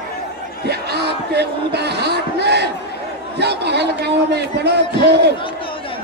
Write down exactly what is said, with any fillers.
कि आपके ऊदा हाट में जब हलगांव में पड़े थे